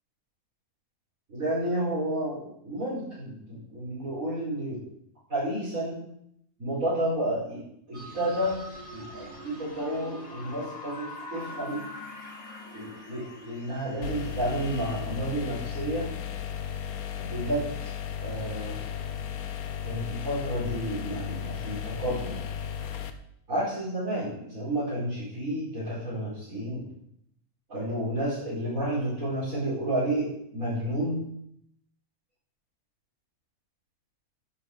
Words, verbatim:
يعني هو ممكن نقول إن حديثا الموضوع ده بقى ي- ابتدى يبقى فيه تطور، والناس ابتدت تفهم إن إن- إنها لازم تتعامل مع الأمراض النفسية بجد. آه، في الفترة دي يعني عشان التقدم، عكس زمان زمان ما كانش فيه دكاترة نفسيين. كانوا ناس اللي بيروح لدكتور نفساني يقولوا عليه مجنون.